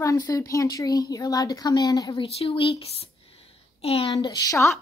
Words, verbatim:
run food pantry. You're allowed to come in every two weeks and shop